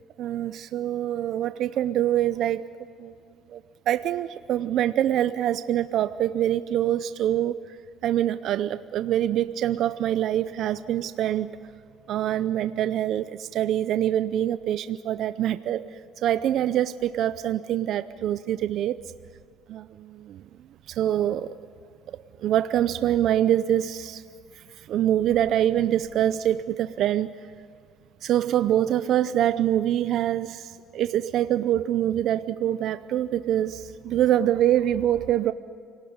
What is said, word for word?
Uh, so what we can do is like, I think uh, mental health has been a topic very close to. I mean, a, a very big chunk of my life has been spent on mental health studies and even being a patient for that matter. So I think I'll just pick up something that closely relates. Um, so what comes to my mind is this f- movie that I even discussed it with a friend. So for both of us, that movie has it's it's like a go-to movie that we go back to because because of the way we both were brought.